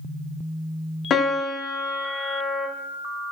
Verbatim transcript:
(no speech)